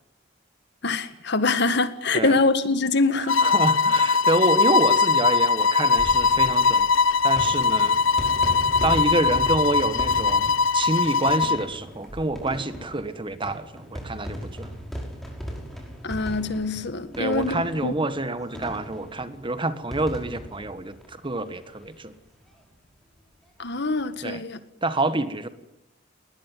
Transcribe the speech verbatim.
好吧，原来对，我是一只金毛。对我，因为我自己而言，我看人是非常准的。但是呢，当一个人跟我有那种亲密关系的时候，跟我关系特别特别大的时候，我看他就不准。啊，确实，对，因为我看那种陌生人或者干嘛的时候，我看，比如看朋友的那些朋友，我就特别特别准。啊，这对，样。但好比比如说